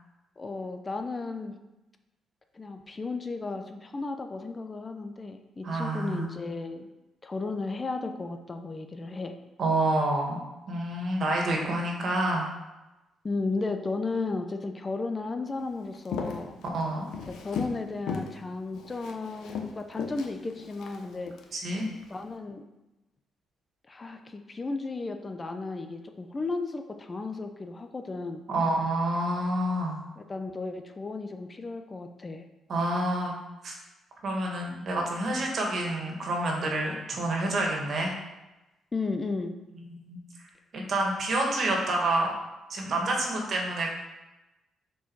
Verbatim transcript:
어 나는 그냥 비혼주의가 좀 편하다고 생각을 하는데 이 친구는 아, 이제 결혼을 해야 될 것 같다고 얘기를 해. 어, 음, 나이도 있고 하니까, 음, 근데 너는 어쨌든 결혼을 한 사람으로서 어, 그러니까 결혼에 대한 장점과 단점도 있겠지만 근데 그치? 나는 아, 그 비혼주의였던 나는 이게 조금 혼란스럽고 당황스럽기도 하거든. 어, 일단 너의 조언이 조금 필요할 것 같아. 아, 그러면은 내가 좀 현실적인 그런 면들을 조언을 해줘야겠네. 응, 응. 음, 일단 비혼주의였다가 지금 남자친구 때문에